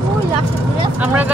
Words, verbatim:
আমরা